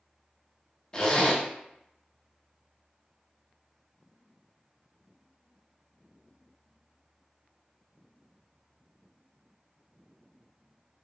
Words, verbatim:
(no speech)